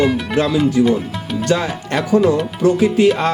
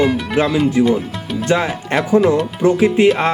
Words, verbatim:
গ্রামীণ জীবন, যা এখনো প্রকৃতি আর